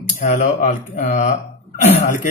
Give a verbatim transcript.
Hello, uh,